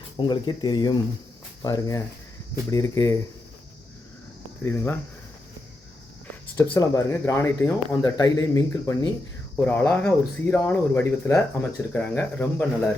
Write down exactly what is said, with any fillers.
உங்களுக்கே தெரியும். பாருங்கள் இப்படி இருக்குது, தெரியுதுங்களா? ஸ்டெப்ஸ் எல்லாம் பாருங்கள், கிரானைட்டையும் அந்த டைலையும் மிங்கிள் பண்ணி ஒரு அழகாக ஒரு சீரான ஒரு வடிவத்தில் அமைச்சிருக்கிறாங்க. ரொம்ப நல்லா இருக்குது.